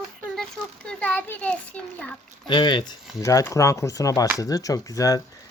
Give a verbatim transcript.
Kursunda çok güzel bir resim yaptı. Evet. Mücahit Kur'an kursuna başladı. Çok güzel